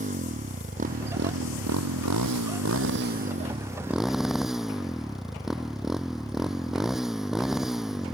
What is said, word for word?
(no speech)